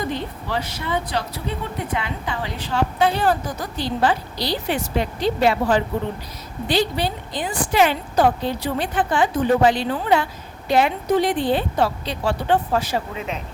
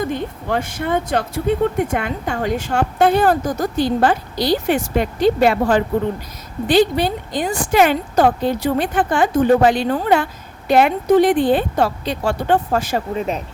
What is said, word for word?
যদি ফর্সা চকচকে করতে চান তাহলে সপ্তাহে অন্তত তিনবার এই ফেস প্যাকটি ব্যবহার করুন। দেখবেন ইনস্ট্যান্ট ত্বকের জমে থাকা ধুলোবালি নোংরা ট্যান তুলে দিয়ে ত্বককে কতটা ফর্সা করে দেয়।